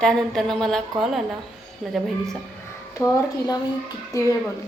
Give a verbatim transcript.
त्यानंतर मला कॉल आला माझ्या बहिणीचा, तर तिला मी किती वेळ बोलले